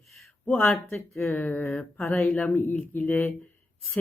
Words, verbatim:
Bu artık e, parayla mı ilgili,